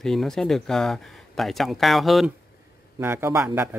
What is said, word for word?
thì nó sẽ được uh, tải trọng cao hơn là các bạn đặt ở